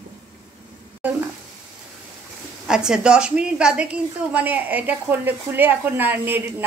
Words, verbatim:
আচ্ছা দশ মিনিট বাদে কিন্তু মানে এটা খুললে খুলে এখন না